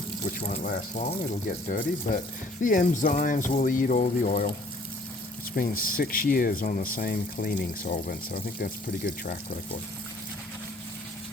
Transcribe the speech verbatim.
which won't last long. It'll get dirty, but the enzymes will eat all the oil. It's been six years on the same cleaning solvent, so I think that's a pretty good track record.